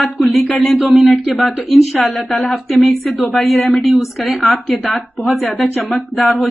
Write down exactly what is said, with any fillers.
दांत कुल्ली कर लें दो मिनट के बाद, तो इंशाअल्लाह ताला हफ्ते में एक से दो बार ये रेमेडी यूज करें, आपके दांत बहुत ज्यादा चमकदार हो